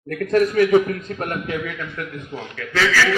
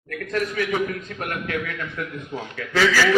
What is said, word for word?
लेकिन सर इसमें जो प्रिंसिपल ऑफ कैविएट एम्प्टर जिसको हम कहते हैं